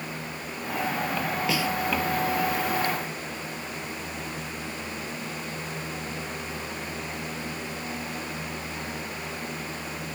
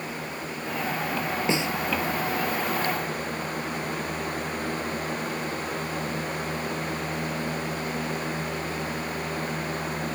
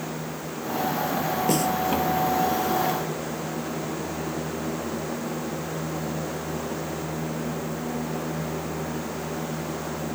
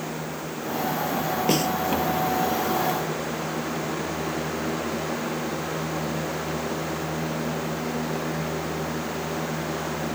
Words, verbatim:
(no speech)